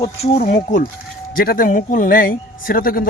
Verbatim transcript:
প্রচুর মুকুল, যেটাতে মুকুল নেই সেটাতে কিন্তু